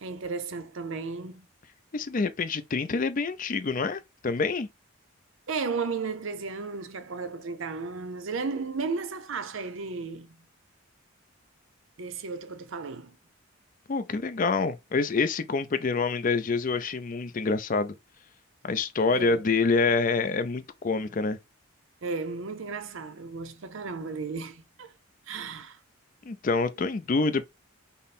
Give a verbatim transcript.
É interessante também. Esse de repente trinta ele é bem antigo, não é? Também? É, uma menina de treze anos que acorda com trinta anos. Ele é mesmo nessa faixa aí de, desse outro que eu te falei. Pô, que legal. Esse, esse Como Perder um Homem em dez Dias eu achei muito engraçado. A história dele é, é muito cômica, né? É muito engraçado. Eu gosto pra caramba dele. Então, eu tô em dúvida.